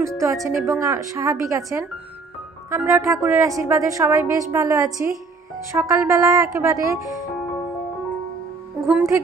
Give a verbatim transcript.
সুস্থ আছেন এবং স্বাভাবিক আছেন। আমরা ঠাকুরের আশীর্বাদে সবাই বেশ ভালো আছি। সকালবেলা একেবারে ঘুম থেকে